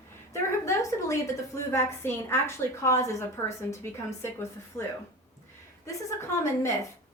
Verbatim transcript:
There are those who believe that the flu vaccine actually causes a person to become sick with the flu. This is a common myth,